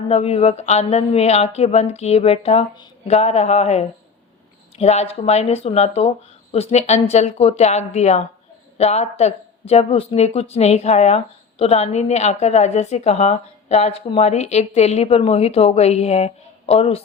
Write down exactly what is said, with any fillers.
नवयुवक आनंद में आंखें बंद किए बैठा गा रहा है। राजकुमारी ने सुना तो उसने अंचल को त्याग दिया। रात तक जब उसने कुछ नहीं खाया तो रानी ने आकर राजा से कहा, राजकुमारी एक तेली पर मोहित हो गई है और उस